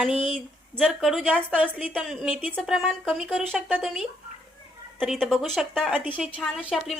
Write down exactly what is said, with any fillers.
आणि जर कडू जास्त असली तर मेथीचं प्रमाण कमी करू शकता तुम्ही। तर इथं बघू शकता अतिशय छान अशी आपली